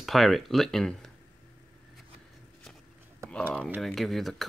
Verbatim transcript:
Pirate Lytton. Oh, I'm gonna give you the